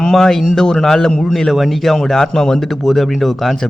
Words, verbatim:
அம்மா இந்த ஒரு நாளில் முழு நிலவு அன்றைக்கி அவங்களோட ஆத்மா வந்துட்டு போகுது அப்படின்ற ஒரு கான்செப்ட்.